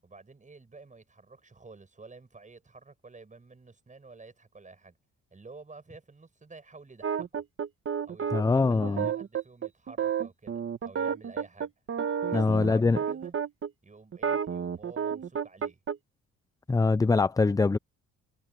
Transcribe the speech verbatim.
وبعدين ايه الباقي ما يتحركش خالص، ولا ينفع ايه يتحرك ولا يبان منه اسنان ولا يضحك ولا اي حاجه. اللي هو بقى فيها في النص ده يحاول يضحك او يحاول اه حد فيهم يتحرك او كده او يعمل اي حاجه، بحيث اه لما لا دي يعمل كده يقوم ايه يقوم هو ممسوك عليه. اه دي ما لعبتهاش دي قبل